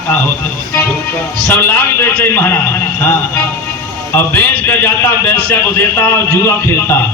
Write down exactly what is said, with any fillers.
सब लाख बेचे महाराज। हाँ, अब बेच कर जाता, बेस्या को देता, जुआ खेलता।